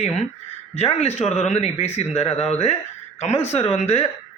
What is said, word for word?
Journalist ஒருத்தர் வந்து நீங்கள் பேசியிருந்தார். அதாவது கமல் சார் வந்து